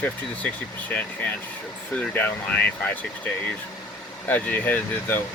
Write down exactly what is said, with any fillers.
fifty to sixty percent chance further down the line, five, six days, as you head into the